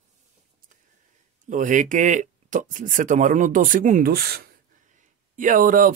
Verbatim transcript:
Lo dejé que to- se tomara unos dos segundos y ahora